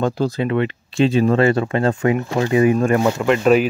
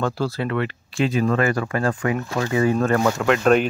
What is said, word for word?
ಮತ್ತು scent white KG ನೂರ ಐವತ್ತು ರೂಪಾಯಿಂದ ಫೈನ್ ಕ್ವಾಲಿಟಿ ಇನ್ನೂರ ಎಂಬತ್ತು ರೂಪಾಯಿ ಡ್ರೈ